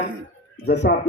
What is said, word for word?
जसं